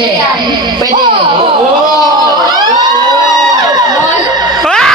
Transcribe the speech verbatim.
Pwede.